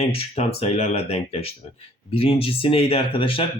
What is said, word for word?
en küçük tam sayılarla denkleştirin. Birincisi neydi arkadaşlar?